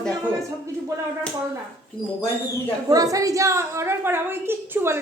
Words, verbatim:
দেখো সবকিছু বলে অর্ডার করো না, কিন্তু মোবাইল তো তুমি দেখো গ্রোসারি যা অর্ডার করো আমাকে কিচ্ছু বলে